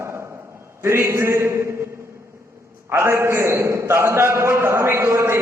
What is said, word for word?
பிரித்து அதற்கு தகுந்தாற்போல் தலைமைத்துவத்தை